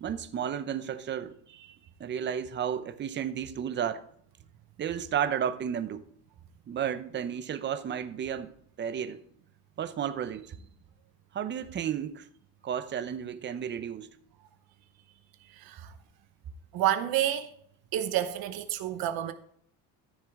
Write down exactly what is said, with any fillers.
Once smaller constructors realize how efficient these tools are, they will start adopting them too. But the initial cost might be a barrier for small projects. How do you think cost challenge we can be reduced? One way is definitely through government